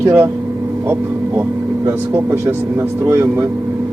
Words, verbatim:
стикера. Оп, о, как раз хоп, сейчас настроим мы